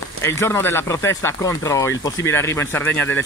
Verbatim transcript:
È il giorno della protesta contro il possibile arrivo in Sardegna delle